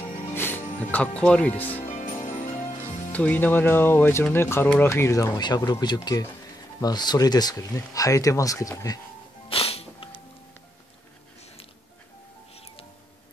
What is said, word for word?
かっこ悪いです。と言いながら、ワイチのね、カローラフィールダーもひゃくろくじゅっけい。まあ、それですけどね。生えてますけどね。